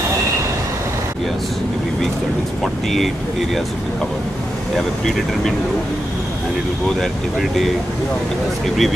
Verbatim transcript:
Yes, every week there is forty-eight areas to be covered. They have a predetermined route and it will go there every day, every week.